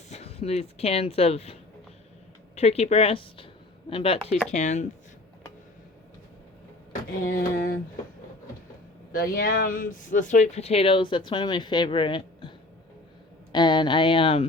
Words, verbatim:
these cans of turkey breast. I bought two cans. And the yams, the sweet potatoes, that's one of my favorite. And I um